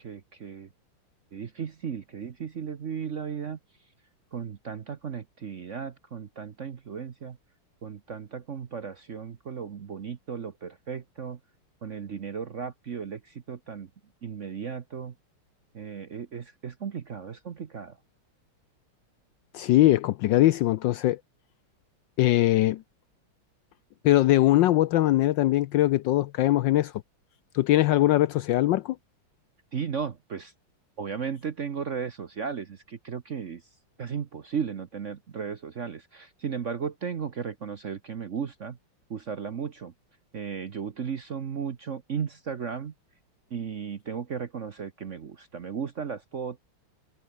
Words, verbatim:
qué, qué, qué difícil, qué difícil es vivir la vida con tanta conectividad, con tanta influencia, con tanta comparación con lo bonito, lo perfecto, con el dinero rápido, el éxito tan inmediato. Eh, e- es, es complicado, es complicado. Sí, es complicadísimo. Entonces, eh, pero de una u otra manera también creo que todos caemos en eso. ¿Tú tienes alguna red social, Marco? Sí, no, pues obviamente tengo redes sociales, es que creo que es casi imposible no tener redes sociales. Sin embargo, tengo que reconocer que me gusta usarla mucho. Eh, yo utilizo mucho Instagram y tengo que reconocer que me gusta. Me gustan las fotos,